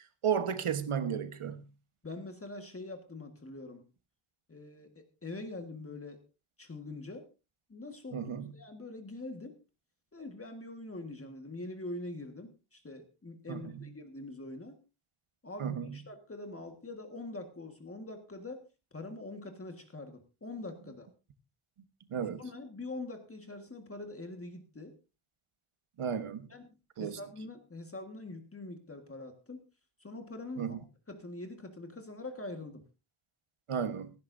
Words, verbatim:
Orada kesmen gerekiyor. Ben mesela şey yaptım hatırlıyorum. Ee, e- eve geldim böyle çılgınca. Nasıl Hı hı. olduysa yani böyle geldim. Dedim ki ben bir oyun oynayacağım dedim. Yeni bir oyuna girdim. İşte Hı hı. Emre'yle girdiğimiz oyuna. Hı Abi hı. beş dakikada mı altı ya da on dakika olsun. on dakikada paramı on katına çıkardım. on dakikada. Evet. Sonra bir on dakika içerisinde para da eridi gitti. Aynen. Ben Klasik. hesabımdan, hesabımdan yüklü bir miktar para attım. Sonra o Hı paranın hı. altı katını, yedi katını kazanarak ayrıldım. Aynen.